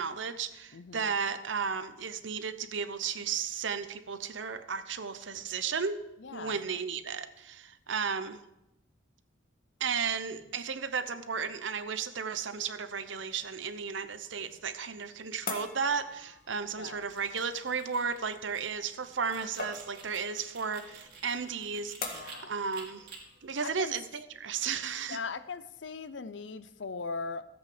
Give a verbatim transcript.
knowledge mm-hmm. that um, is needed to be able to send people to their actual physician yeah. when they need it. Um, and I think that that's important, and I wish that there was some sort of regulation in the United States that kind of controlled that, um, some yeah. sort of regulatory board like there is for pharmacists, like there is for M Ds, um, because it is, it's dangerous. Yeah, I can see the need for